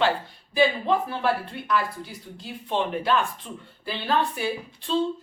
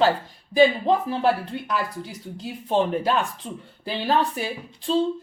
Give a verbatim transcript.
five. Then what number did we add to this to give four hundred? That's two. Then you now say two